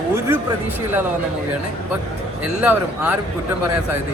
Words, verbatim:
ഒരു പ്രതീക്ഷയില്ലാതെ വന്ന മൂവിയാണ്. ബട്ട് എല്ലാവരും ആരും കുറ്റം പറയാൻ സാധ്യത